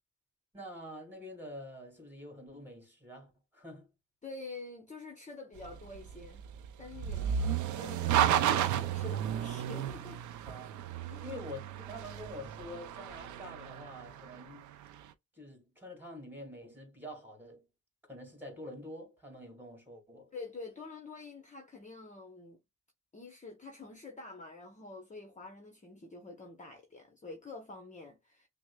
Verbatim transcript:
那那边的是不是也有很多美食啊？对，就是吃的比较多一些，但是也没有说很好吃的美食。啊，因为我他们跟我说，加拿大的话，可能就是川菜汤里面美食比较好的，可能是在多伦多，他们有跟我说过。对对，多伦多因它肯定，一是它城市大嘛，然后所以华人的群体就会更大一点，所以各方面。